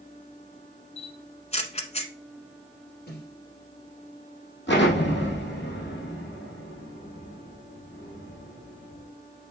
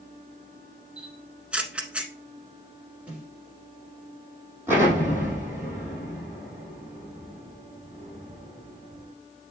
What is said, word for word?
(no speech)